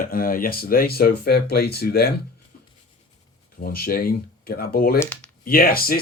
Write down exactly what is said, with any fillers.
uh, yesterday, so fair play to them. Come on, Shane, get that ball in. Yes, it's